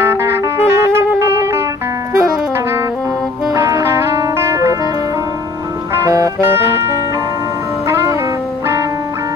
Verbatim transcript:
(no speech)